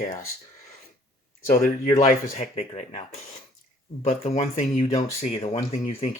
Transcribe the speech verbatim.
chaos. So the, your life is hectic right now. But the one thing you don't see, the one thing you think